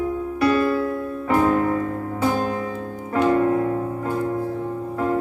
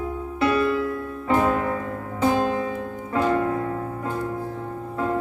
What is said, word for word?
(no speech)